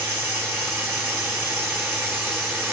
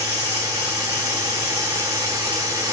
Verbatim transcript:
(no speech)